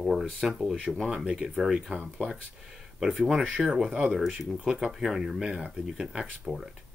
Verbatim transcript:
or as simple as you want, make it very complex. But if you want to share it with others, you can click up here on your map and you can export it.